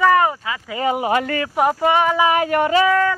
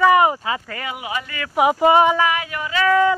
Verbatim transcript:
다 대 롤리퍼퍼 라요레